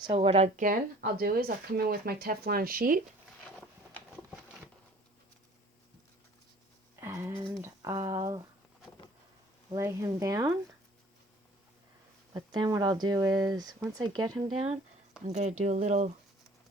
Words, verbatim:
So what again I'll do is I'll come in with my Teflon sheet and I'll lay him down. But then what I'll do is, once I get him down, I'm going to do a little